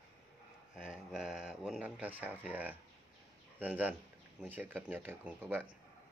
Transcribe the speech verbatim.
Đấy, và uốn nắn ra sao thì dần dần mình sẽ cập nhật để cùng các bạn.